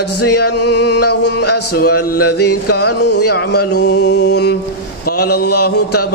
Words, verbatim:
لَنَجْزِيَنَّهُمْ أَسْوَأَ الَّذِي كَانُوا يَعْمَلُونَ قال الله تبارك